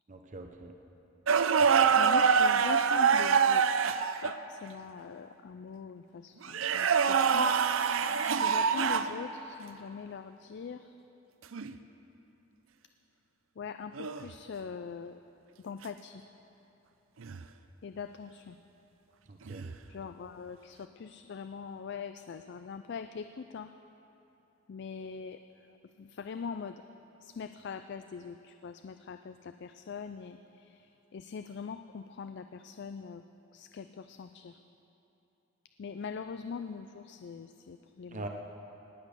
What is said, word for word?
Ok, ok. C'est là euh, un mot, une façon. Les attentes des autres sans jamais leur dire. Ouais, un peu plus euh, d'empathie et d'attention. Okay. Genre euh, qu'il soit plus vraiment, ouais, ça, ça revient un peu avec l'écoute, hein, mais vraiment en mode se mettre à la place des autres, tu vois, se mettre à la place de la personne et essayer de vraiment comprendre la personne, euh, ce qu'elle peut ressentir. Mais malheureusement, de nos jours, c'est, c'est problématique. Ouais.